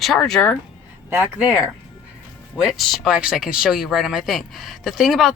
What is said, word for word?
charger back there, which, oh, actually I can show you right on my thing. The thing about